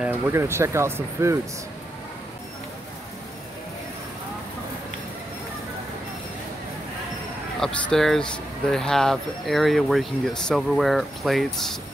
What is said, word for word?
And we're gonna check out some foods. Upstairs, they have area where you can get silverware, plates,